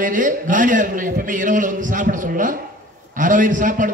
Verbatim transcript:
காலியா இருக்கணும். எப்பவுமே இரவுல வந்து சாப்பிட சொல்லலாம். அரை வயிறு சாப்பாடு